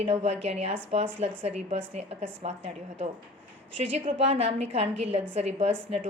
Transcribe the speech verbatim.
નવ વાગ્યાની આસપાસ લક્ઝરી બસને અકસ્માત નડ્યો હતો. શ્રીજી કૃપા નામની ખાનગી લક્ઝરી બસ નટુ